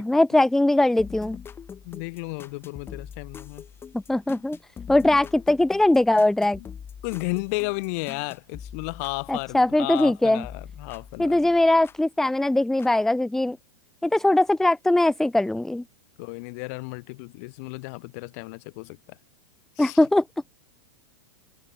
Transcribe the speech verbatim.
मैं ट्रैकिंग भी कर लेती हूँ। देख लूंगा उदयपुर में तेरा स्टैमिना। वो ट्रैक कितने कितने घंटे का है वो ट्रैक? कुछ घंटे का भी नहीं है यार, इट्स मतलब हाफ आवर। अच्छा फिर तो ठीक है, फिर तुझे मेरा असली स्टैमिना दिख नहीं पाएगा क्योंकि इतना छोटा सा ट्रैक तो मैं ऐसे ही कर लूंगी। कोई नहीं, देयर आर मल्टीपल प्लेसेस मतलब जहाँ पे तेरा स्टैमिना चेक हो सकता है।